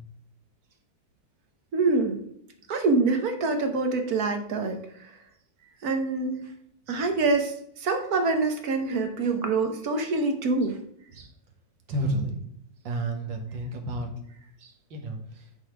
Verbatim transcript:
Hmm, I never thought about it like that. And I guess self awareness can help you grow socially too. Totally. And uh, think about, you know,